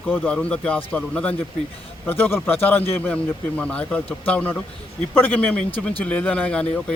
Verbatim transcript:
కోదు Arundhati hospital ఉన్నదని చెప్పి ప్రతి ఒక్కరు ప్రచారం చేయమని చెప్పి మా నాయకులు చెప్తా ఉన్నాడు. ఇప్పటికీ మేము ఇంచుమించు లేదనే కానీ ఒక